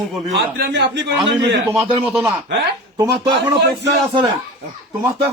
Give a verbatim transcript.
আপনি করেন, আমি তোমাদের মতো না। তোমার তো এখনো প্রশ্রয় আছে, তোমার তো